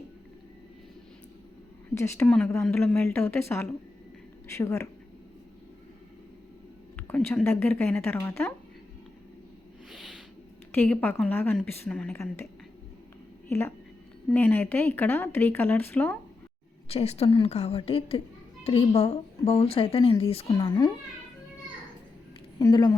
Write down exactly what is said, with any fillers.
Just మనకు అందులో melt అవుతే చాలు షుగర్. కొంచెం దగ్గరికి అయిన తర్వాత తీగ పాకంలాగా అనిపిస్తుంది మనకి, అంతే. ఇలా నేనైతే ఇక్కడ త్రీ కలర్స్లో చేస్తున్నాను కాబట్టి త్రీ బౌ బౌల్స్ అయితే నేను తీసుకున్నాను. ఇందులో